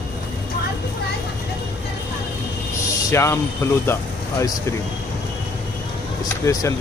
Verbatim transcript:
Shyam falooda ice cream special